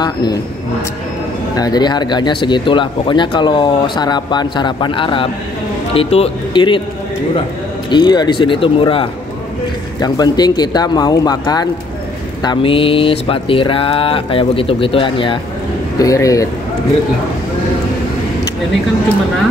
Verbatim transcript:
nih. Nah, jadi harganya segitulah. Pokoknya kalau sarapan sarapan Arab itu irit. Murah. Iya, di sini tuh murah. Yang penting kita mau makan tamis, patira, kayak begitu-begituan ya. Itu irit. Irit lah. Ini kan cuma